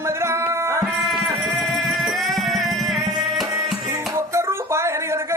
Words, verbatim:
ఒక్క రూపాయలు కనుక